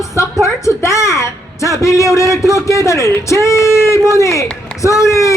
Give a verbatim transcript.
support to them. 자, 빌리오레를 뜨겁게 달릴 제이모니 소리.